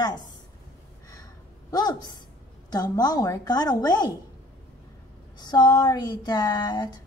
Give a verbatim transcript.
Yes. Oops, the mower got away. Sorry, Dad.